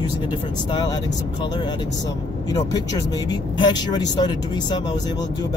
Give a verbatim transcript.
using a different style, adding some color, adding some, you know, pictures maybe. I actually already started doing some. I was able to do about